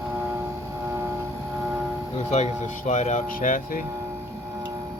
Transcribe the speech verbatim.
Looks like it's a slide out chassis.